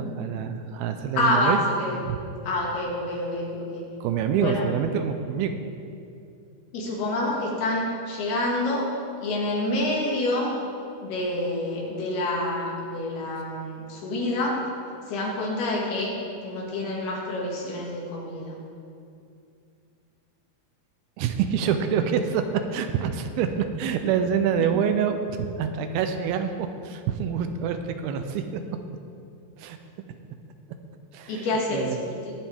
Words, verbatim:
Alla alla sala de Ah, ah, Moisés. okey. Ah, okey, okey, okey, okey. Con mi amigo, Bueno, seguramente vamos conmigo. y supongamos que están llegando y en el medio de de la de la, mm, subida se dan cuenta de que no tienen más provisiones de comida. Y yo creo que esa va a ser la escena de, bueno, hasta acá llegamos, un gusto haberte conocido. ¿Y qué haces? Eh